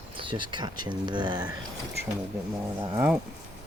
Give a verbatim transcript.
It's just catching there. I'll trim a bit more of that out.